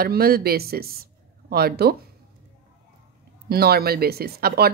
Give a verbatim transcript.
Normal basis और दो normal basis. अब